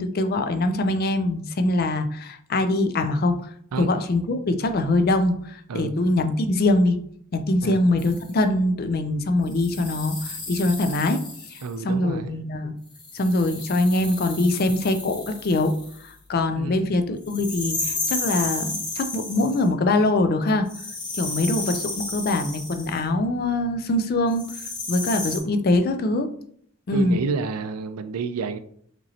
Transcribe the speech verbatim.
tôi kêu gọi năm trăm anh em xem là ai đi, à mà không, kêu gọi trên group thì chắc là hơi đông, để Ừ. tôi nhắn tin riêng đi, nhắn tin Ừ. riêng mấy đứa thân thân tụi mình, xong rồi đi cho nó đi cho nó thoải mái. Ừ, Xong đúng rồi rồi. ờ, xong rồi cho anh em còn đi xem xe cộ các kiểu. Còn Ừ. bên phía tụi tôi thì chắc là chắc mỗi mỗi người một cái ba lô là được ha, kiểu mấy đồ vật dụng cơ bản này, quần áo ờ, xương xương với cả vật dụng y tế các thứ. Ừ. Tôi nghĩ là mình đi vài